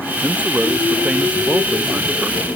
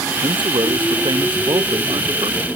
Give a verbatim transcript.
Infrared is the famous wallpaper for Turtle.